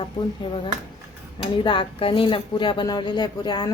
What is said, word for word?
आपण हे बघा आणि इथं अक्काने ना पुऱ्या बनवलेल्या आहे. पुऱ्या